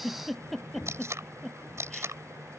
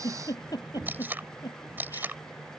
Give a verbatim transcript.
(no speech)